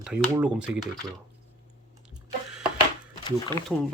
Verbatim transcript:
다 이걸로 검색이 되고요. 이 깡통